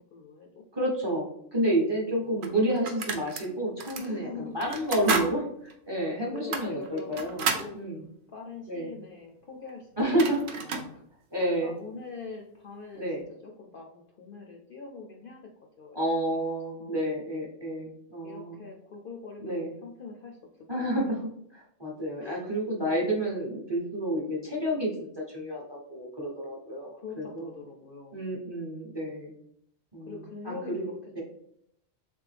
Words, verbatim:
걸로 해도? 그렇죠. 근데 이제 쪼끔 무리하시지 마시고 처음에는 약간 빠른 걸로 예 해 보시면 어떨까요? 음. 빠른 시일 네. 내에 포기할 수 있겠네요. 아 예. 오늘 밤에는 진짜 네. 쪼끔 나가서 동네를 뛰어보긴 해야 될 것 같아요. 왜냐면 어 네. 예예. 어 이렇게 골골거리면 네. 평생을 살 수 없을 것 같아요. 맞아요. 아 그리고 나이 들면 들수록 이게 체력이 진짜 중요하다고 그러더라고요. 그렇다 그래서 그러더라고요. 음음 네. 그리고 어 아 근력이 그리고 그렇게 네. 중